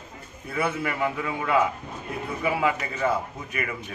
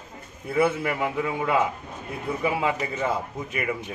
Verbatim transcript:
ఈరోజు మేమందరం కూడా ఈ దుర్గమ్మ దగ్గర పూజ చేయడం జరిగింది.